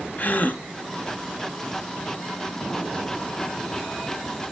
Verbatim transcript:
(no speech)